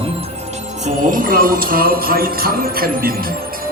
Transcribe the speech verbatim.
ของเราชาวไทยทั้งแผ่นดิน